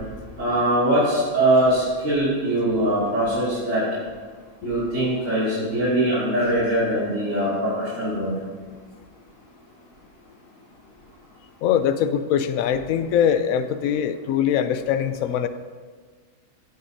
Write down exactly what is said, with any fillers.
Uh, what's a skill you uh, process that you think is really underrated in the uh, professional world? Oh, that's a good question. I think uh, empathy, truly understanding someone